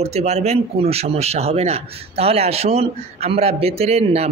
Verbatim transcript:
করতে পারবেন, কোনো সমস্যা হবে না। তাহলে আসুন আমরা বেতেরের নাম